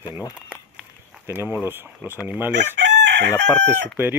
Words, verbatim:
¿no? Tenemos los, los animales en la parte superior.